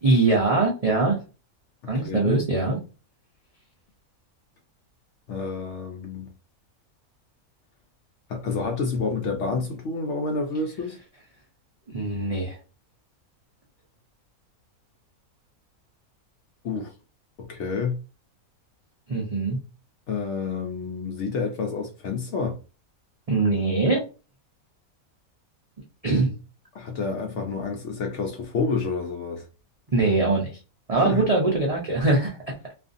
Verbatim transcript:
Ja, ja. Angst, okay. Nervös, ja. Ähm, also hat das überhaupt mit der Bahn zu tun, warum er nervös ist? Nee. Uh, okay. Mhm. Ähm, sieht er etwas aus dem Fenster? Nee. Hat er einfach nur Angst? Ist er klaustrophobisch oder sowas? Nee, auch nicht. Ah, guter, guter Gedanke.